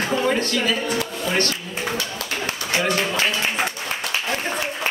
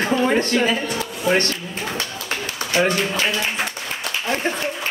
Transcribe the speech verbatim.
嬉しいね。嬉しいね。嬉しい。ありがとう。